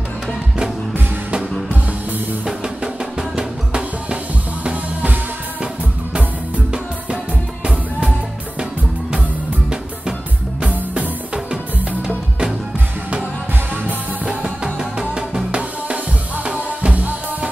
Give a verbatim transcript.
(no speech)